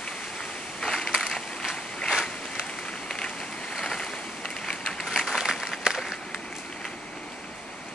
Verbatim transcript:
(no speech)